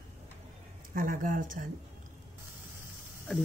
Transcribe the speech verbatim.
అలా కాల్చాలి.